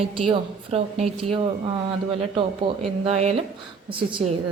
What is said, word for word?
നൈറ്റിയോ frock നൈറ്റിയോ അതുപോലെ ടോപ്പോ എന്തായാലും stitch ചെയ്തത്.